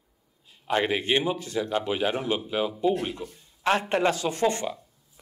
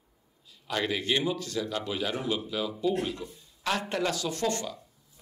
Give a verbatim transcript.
Agreguemos que se apoyaron los empleados públicos, hasta la SOFOFA,